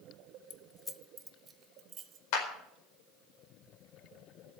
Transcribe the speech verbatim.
(no speech)